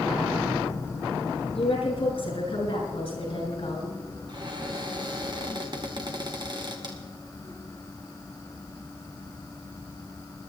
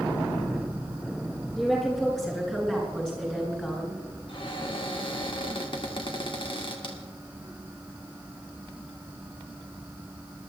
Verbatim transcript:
Do you reckon folks ever come back once they're dead and gone?